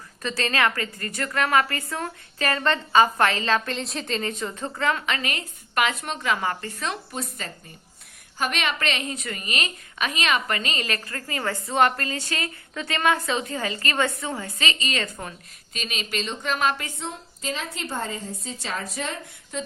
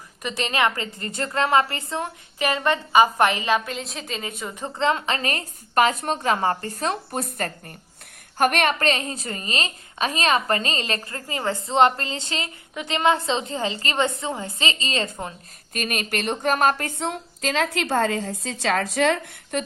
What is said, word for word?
તો તેને આપણે ત્રીજો ક્રમ આપીશું. ત્યારબાદ આ ફાઇલ આપેલી છે તેને ચોથો ક્રમ અને પાંચમો ક્રમ આપીશું પુસ્તકને. હવે આપણે અહીં જોઈએ, અહીં આપણને ઇલેક્ટ્રિકની વસ્તુઓ આપેલી છે તો તેમાં સૌથી હલકી વસ્તુ હશે ઇયરફોન, તેને પહેલો ક્રમ આપીશું. તેનાથી ભારે હશે ચાર્જર, તો